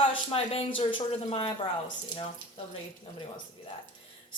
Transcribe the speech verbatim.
gosh, my bangs are shorter than my eyebrows. You know, nobody, nobody wants to do that.